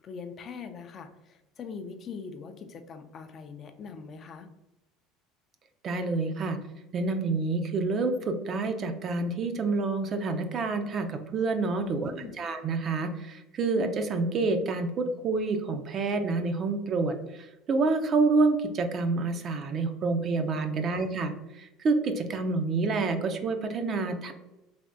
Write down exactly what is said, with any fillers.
เรียนแพทย์นะคะจะมีวิธีหรือว่ากิจกรรมอะไรแนะนำไหมคะได้เลยค่ะแนะนำอย่างนี้คือเริ่มฝึกได้จากการที่จำลองสถานการณ์ค่ะกับเพื่อนเนาะหรือว่าอาจารย์นะคะคืออาจจะสังเกตการพูดคุยของแพทย์นะในห้องตรวจหรือว่าเข้าร่วมกิจกรรมอาสาในโรงพยาบาลก็ได้ค่ะคือกิจกรรมเหล่านี้แหละก็ช่วยพัฒนาทัก